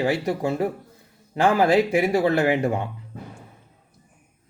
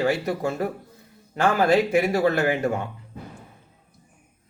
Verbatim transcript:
வைத்துக்கொண்டு நாம் அதை தெரிந்து கொள்ள வேண்டுமாம்.